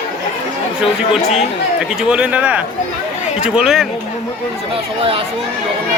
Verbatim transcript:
বসে করছি। কিছু বলবেন দাদা, কিছু বলবেন? সবাই আসুন।